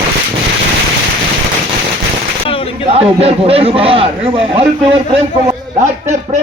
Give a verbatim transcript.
மருத்துவர் பிரேம்குமார் டாக்டர்